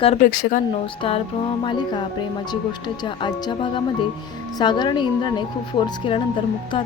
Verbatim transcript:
नमस्कार प्रेक्षकांनो, स्टार प्रवाह मालिका प्रेमाची गोष्टच्या आजच्या भागामध्ये सागर आणि इंद्राने खूप फोर्स केल्यानंतर मुक्ता